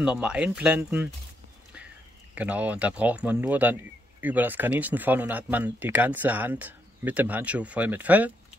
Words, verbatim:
nochmal einblenden. Genau, und da braucht man nur dann über das Kaninchen fahren und dann hat man die ganze Hand mit dem Handschuh voll mit Fell.